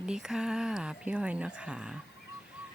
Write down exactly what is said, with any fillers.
สวัสดีค่ะพี่อ้อยนะคะ